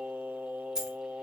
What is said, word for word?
(no speech)